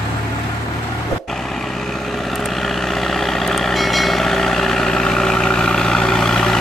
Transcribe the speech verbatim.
(no speech)